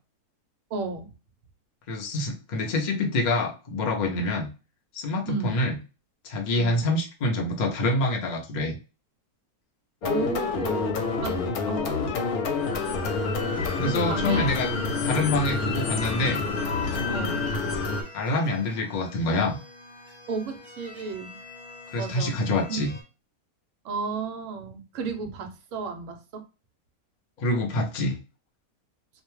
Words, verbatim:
어, 그래서 스- 근데 챗지피티가 뭐라고 했냐면 음. 스마트폰을 자기 한 삼십 분 전부터 다른 방에다가 두래. 오, 아, 그래서 처음에 아니, 내가 다른 방에 두고 봤는데 어, 알람이 안 들릴 것 같은 거야. 어, 그치. 그래서 다시 맞아. 음. 가져왔지. 아, 그리고 봤어, 안 봤어? 그리고 봤지.